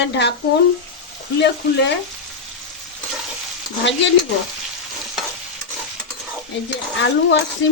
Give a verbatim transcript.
ঢাকুন খুলে খুলে ভাজিয়ে নিব। এই যে আলু আর